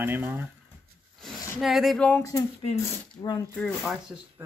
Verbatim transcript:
My name on it? No, they've long since been run through, I suspect.